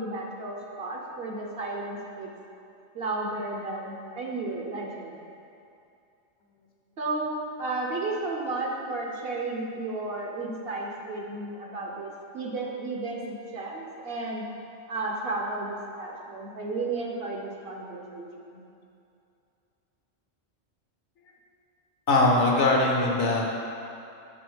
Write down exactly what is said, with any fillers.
natural spots where the silence speaks louder than any legend. So, uh, thank you so much for sharing your insights with me about this hidden hidden gems and uh, travel discussions. I really enjoyed this conversation. Um, regarding with that,